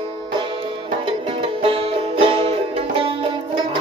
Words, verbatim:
(no speech)